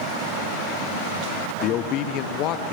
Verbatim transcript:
The obedient walk